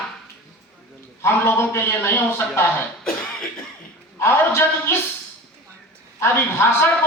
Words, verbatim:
हम लोगों के लिए नहीं हो सकता है। और जब इस अभिभाषण को